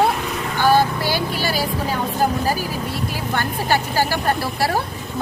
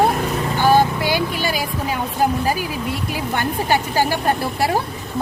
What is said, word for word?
Pain killer వేసుకునే అవసరం ఉండదు. ఇది వీక్లీ వన్స్ ఖచ్చితంగా ప్రతి ఒక్కరు